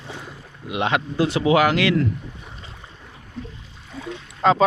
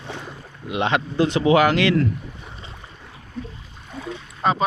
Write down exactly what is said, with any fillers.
Lahat doon sa buhangin. Apa